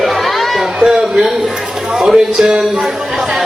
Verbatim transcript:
จากเติมนั้นขอเรียนเชิญ